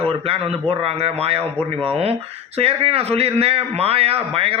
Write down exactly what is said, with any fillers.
ஒரு பிளான் வந்து போடுறாங்க மாயாவும் பூர்ணிமாவும். ஸோ ஏற்கனவே நான் சொல்லியிருந்தேன், மாயா பயங்கர